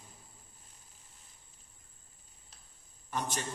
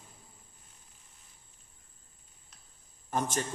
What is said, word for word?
आमचे